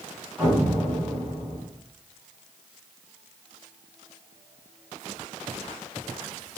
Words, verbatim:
(no speech)